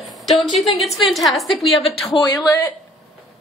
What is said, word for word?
Don't you think it's fantastic we have a toilet?